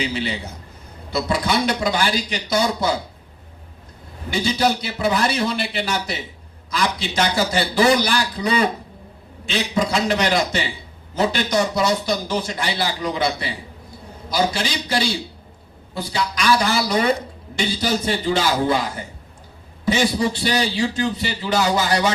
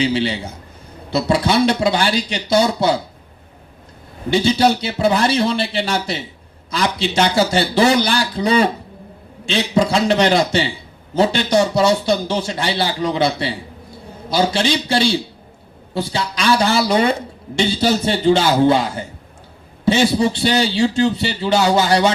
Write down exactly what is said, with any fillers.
मिलेगा। तो प्रखंड प्रभारी के तौर पर डिजिटल के प्रभारी होने के नाते आपकी ताकत है। दो लाख लोग एक प्रखंड में रहते हैं, मोटे तौर पर औसतन दो से ढाई लाख लोग रहते हैं और करीब करीब उसका आधा लोग डिजिटल से जुड़ा हुआ है, फेसबुक से, यूट्यूब से जुड़ा हुआ है।